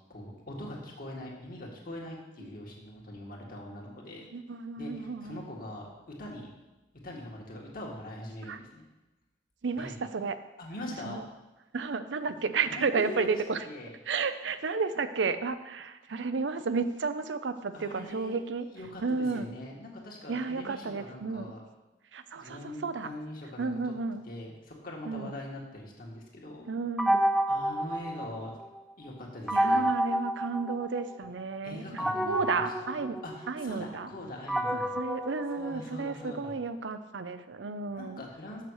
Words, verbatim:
こう音が聞こえない、耳が聞こえないっていう両親のもとに生まれた女の子で、うんうんうで、んうん。その子が歌に、歌にハマるというか、歌を習い始めるんですね。見ました、で、それ。あ、見ましあの、た？な、なんだっけ、タイトルがやっぱり出てこない。で、何でしたっけ。あ、それ見ました。めっちゃ面白かったっていうあか、衝れ、撃。良かったですようん。ね。なんか確かいやー、よアカデミー賞かかったです。うん。なんか、そうそうそうそうグだ。ラミー賞かうんなんか取っうんて、そこからまうん。うた話ん。題になったりしたんですけど、うん。あの映画は良かったでいやー、すね。あれは感動でしたね。あ、映画館で見こうだ。られました？愛、あ、愛そうだ、の歌。こうだ、愛のあ、それ、歌。うんうん、それすごい良かったです。うなんん。かフランス